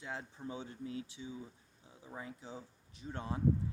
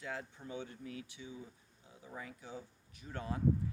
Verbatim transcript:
Dad promoted me to uh, the rank of Judan.